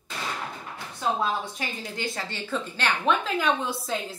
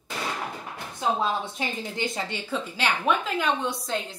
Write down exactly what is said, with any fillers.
So while I was changing the dish, I did cook it. Now, one thing I will say is